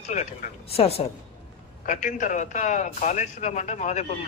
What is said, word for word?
కట్టిండ్రు sir sir కట్టిన తర్వాత కాళేశ్వరం అంటే మాదేపూర్